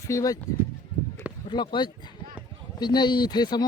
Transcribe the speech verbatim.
phi vậy một lọc ấy cái này thấy xong